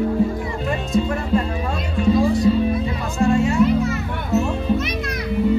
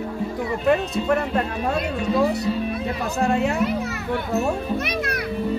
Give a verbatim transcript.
Pero si fueran tan amables los dos de pasar allá, por favor.